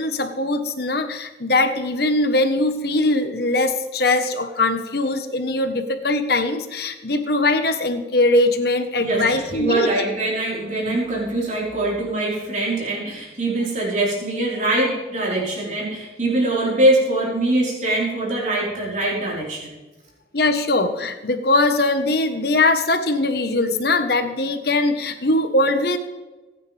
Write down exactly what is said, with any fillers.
supports na, that even when you feel less stressed or confused in your difficult times, they provide us encouragement, Yes, advice, because maybe. I when I when I'm confused, I call to my friend and he will suggest me a right direction and he will always for me stand for the right the right direction. Yeah, sure. Because uh, they they are such individuals now that they can, you always